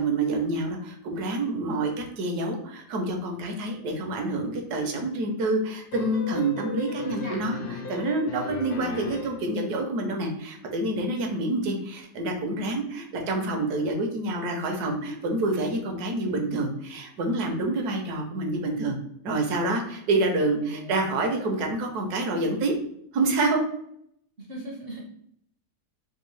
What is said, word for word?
mình mà giận nhau đó, cũng ráng mọi cách che giấu, không cho con cái thấy để không ảnh hưởng cái đời sống riêng tư, tinh thần, tâm lý cá nhân của nó. Tại vì nó đâu có liên quan tới cái câu chuyện giận dỗi của mình đâu nè, mà tự nhiên để nó văng miệng làm chi. Thành ra cũng ráng là trong phòng tự giải quyết với nhau, ra khỏi phòng vẫn vui vẻ với con cái như bình thường, vẫn làm đúng cái vai trò của mình như bình thường. Rồi sau đó đi ra đường, ra khỏi cái khung cảnh có con cái rồi vẫn tiếp, không sao.